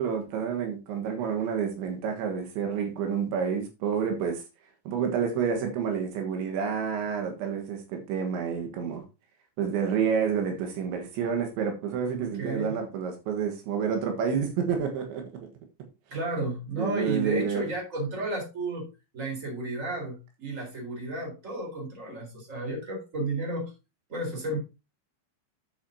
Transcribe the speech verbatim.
tratando de contar con alguna desventaja de ser rico en un país pobre, pues un poco tal vez podría ser como la inseguridad o tal vez este tema ahí como pues de riesgo de tus inversiones, pero pues ahora sí que si tienes Ok. lana pues las puedes mover a otro país. Claro, no, y de hecho Entonces, ya controlas tú la inseguridad y la seguridad, todo controlas. O sea, yo creo que con dinero puedes hacer